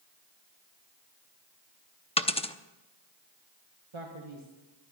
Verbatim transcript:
Socrates